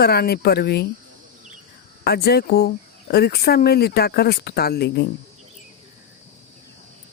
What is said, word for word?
रानी परवीन अजय को रिक्शा में लिटाकर अस्पताल ले गईं।